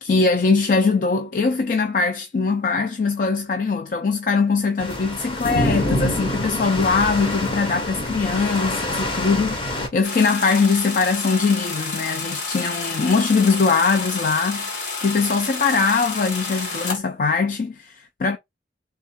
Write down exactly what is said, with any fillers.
que a gente ajudou. Eu fiquei na parte, numa parte, meus colegas ficaram em outra. Alguns ficaram consertando bicicletas, assim, que o pessoal doava e tudo para dar para as crianças e tudo. Eu fiquei na parte de separação de livros, né? A gente tinha um monte de livros doados lá, que o pessoal separava, a gente ajudou nessa parte.